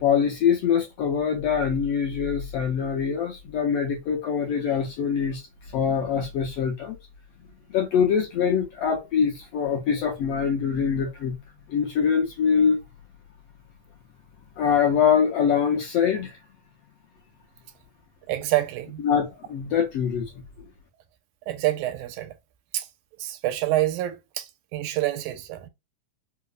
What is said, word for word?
Policies must cover the unusual scenarios. The medical coverage also needs for a special terms. The tourist went a peace for a peace of mind during the trip. Insurance will uh, evolve alongside Exactly. the, the tourism. Exactly as you said. Specialized insurance is uh,